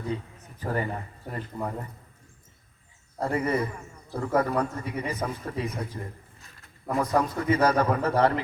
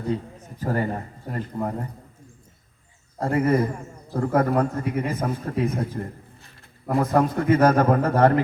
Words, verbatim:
जी సరేనా సునీల్ కుమార్ భాయ్ ಅರೆಗೆ ತುರುಕಾದ ಮಂತ್ರಿದಿಗೆ ಸಂಸ್ಕೃತಿ ಸಚಿವರು ನಮ್ಮ ಸಂಸ್ಕೃತಿ ದಾದ ಬಂದ ಧಾರ್ಮಿಕ